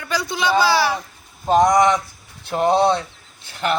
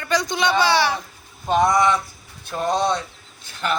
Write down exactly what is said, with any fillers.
marble তুলাবা পাঁচ ছয় সাত